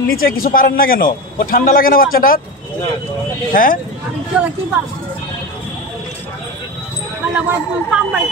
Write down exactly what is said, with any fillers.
নিচে কিছু পারেন না কেন? ও ঠান্ডা লাগে না বাচ্চাটার? হ্যাঁ